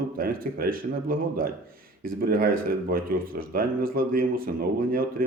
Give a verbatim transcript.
в таїнстві хрещена благодать, і зберігає серед багатьох страждань незгладиму, усиновлення отримання.